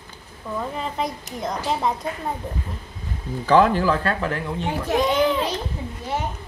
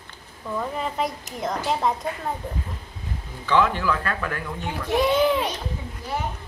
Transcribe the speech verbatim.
Ủa ra phải lựa cái ba thích mới được. Ừ, có những loại khác ba để ngẫu nhiên mà. Cho em biết hình dáng.